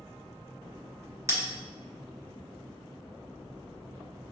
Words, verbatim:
(no speech)